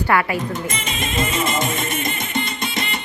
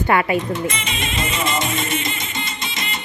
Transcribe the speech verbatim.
Start అవుతుంది.